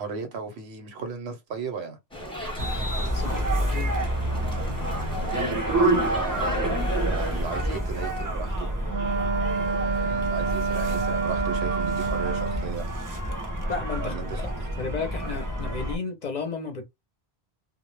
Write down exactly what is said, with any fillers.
حرية توفيق، مش كل الناس طيبة يعني. اللي عايز يقتل يقتل براحته، اللي عايز يسرق يسرق براحته، شايف ان دي حرية شخصية. لا ما انت خلي بالك احنا احنا بعيدين طالما ما بت